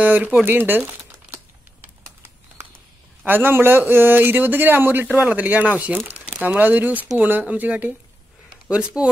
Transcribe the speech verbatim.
ഒരു പൊടിയുണ്ട്. അത് നമ്മൾ ഇരുപത് ഗ്രാം ഒരു ലിറ്റർ വെള്ളത്തിലേക്കാണ് ആവശ്യം. നമ്മളതൊരു സ്പൂണ് അമ്മച്ചി കാട്ടി ഒരു സ്പൂൺ